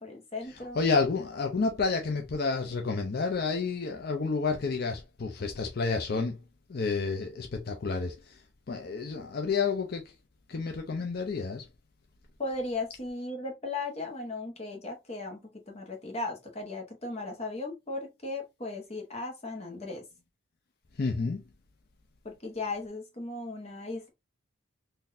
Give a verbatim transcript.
por el centro. Oye, ¿algún, ¿alguna playa que me puedas recomendar? ¿Hay algún lugar que digas, puf, estas playas son eh, espectaculares? Pues, ¿habría algo que, que me recomendarías? Podrías ir de playa, bueno, aunque ella queda un poquito más retirados. Tocaría que tomaras avión porque puedes ir a San Andrés, Ujú. porque ya eso es como una isla.